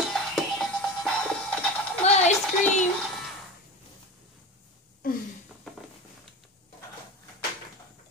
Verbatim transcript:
My ice cream.